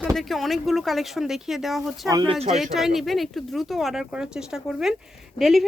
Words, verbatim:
আপনাদেরকে অনেকগুলো কালেকশন দেখিয়ে দেওয়া হচ্ছে, আপনারা যেটাই নেবেন একটু দ্রুত অর্ডার করার চেষ্টা করবেন। ডেলিভারি